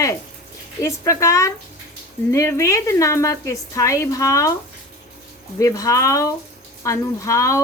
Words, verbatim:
है। इस प्रकार निर्वेद नामक स्थायी भाव, विभाव, अनुभाव